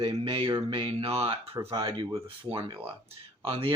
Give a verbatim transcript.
They may or may not provide you with a formula. On the